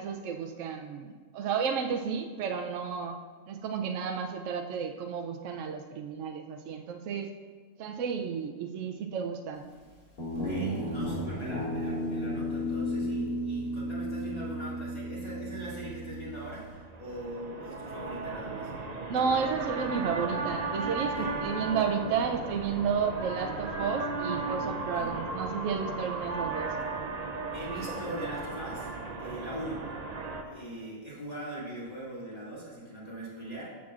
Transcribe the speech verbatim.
esos que buscan, o sea, obviamente sí, pero no, no es como que nada más se trate de cómo buscan a los criminales o así. Entonces, chance y, y sí, sí te gusta. Ok, no, súper me la, me la, me la noto entonces. Y, y contame, ¿estás viendo alguna otra serie? ¿Esa, ¿Esa es la serie que estás viendo ahora? ¿O es tu favorita nada más? No, esa solo es mi favorita. De series que estoy viendo ahorita, estoy viendo The Last of Us y House of Dragons. No sé si has visto alguna de esas dos. He visto The Last of Us, eh, la uno. Eh, he jugado el videojuego de la dos, así que no te voy a spoilear.